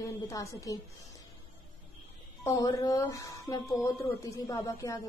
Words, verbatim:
बिता सके। और मैं बहुत रोती थी बाबा के आगे